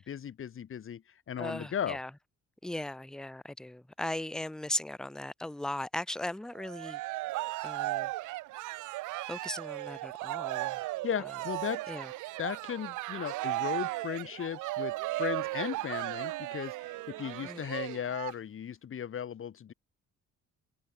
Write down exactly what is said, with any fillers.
busy, busy, busy, and on the Uh, go. yeah. Yeah, yeah, I do. I am missing out on that a lot. Actually, I'm not really, um, focusing on that at all. Yeah, Um, well, that's yeah. that can, you know, erode friendships with friends and family because if you used to Mhm. hang out or you used to be available to do